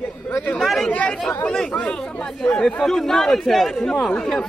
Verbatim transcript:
Do not engage the police. They fucking military. Come on, we can't.